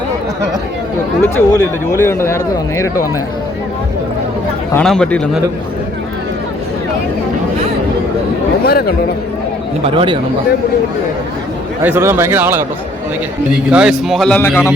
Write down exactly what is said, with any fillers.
കുളിച്ച് പോലില്ല, ജോലി കൊണ്ട് നേരത്തെ നേരിട്ട് വന്നേ, കാണാൻ പറ്റിയില്ല. എന്നാലും ഇനി പരിപാടി കാണുമ്പോ ഗായ്സ് ഭയങ്കര ആളാ കേട്ടോ. ഗായ്സ് മോഹൻലാലിനെ കാണാൻ